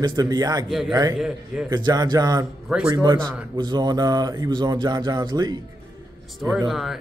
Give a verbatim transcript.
Mister Miyagi, yeah, yeah, right? Yeah, yeah. Because John John Great pretty much line. was on. Uh, he was on John John's league. Storyline. You know?